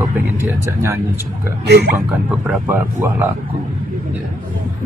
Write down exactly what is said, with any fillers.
pengen diajak nyanyi juga, mengembangkan beberapa buah lagu ya.